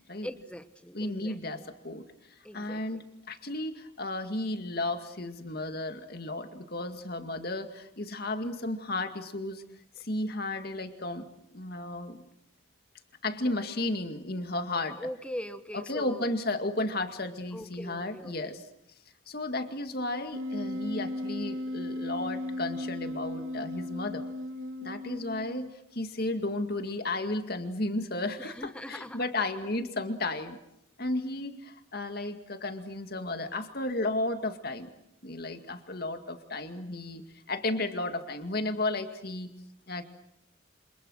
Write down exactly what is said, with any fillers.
right? Exactly, We need their exactly, support. And exactly. actually, uh, he loves his mother a lot because her mother is having some heart issues. She had a like um, uh, actually machine in in her heart. Okay, okay, Okay, open so sur- open heart surgery she okay, had, okay, okay. yes. So that is why uh, he actually lot concerned about uh, his mother. That is why he said, don't worry, I will convince her. But I need some time. And he uh, like uh, convinced her mother after a lot of time. He, like after a lot of time, he attempted lot of time whenever like he uh,